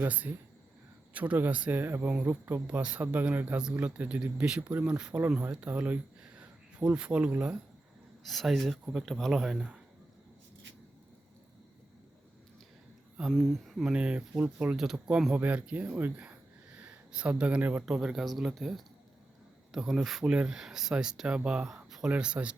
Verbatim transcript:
গাছে ছোটো গাছে এবং রুফটপ বা ছাদ বাগানের গাছগুলোতে যদি বেশি পরিমাণ ফলন হয় তাহলে ওই ফুল ফলগুলা সাইজে খুব একটা ভালো হয় না। আম মানে ফুল ফল যত কম হবে আর কি ওই ছাদ বাগানের বা টবের গাছগুলোতে, তখন ওই ফুলের সাইজটা বা ফলের সাইজটা